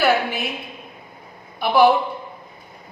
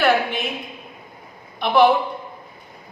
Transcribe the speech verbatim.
learning about